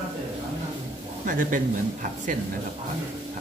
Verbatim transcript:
น่าจะเป็นเหมือนผัดเส้นนะครับ